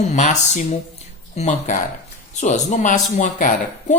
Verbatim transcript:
no máximo uma cara. Pessoas, no máximo uma cara.